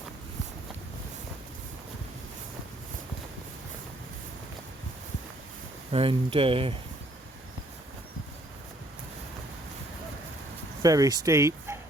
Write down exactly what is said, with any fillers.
And uh, very steep.